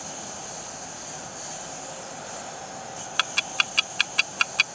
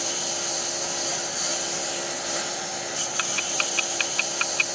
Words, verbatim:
(no speech)